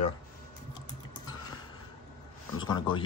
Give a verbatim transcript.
I'm just gonna go